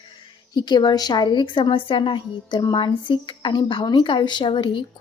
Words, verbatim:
ही केवळ शारीरिक समस्या नाही तर मानसिक आणि भावनिक आयुष्यावरही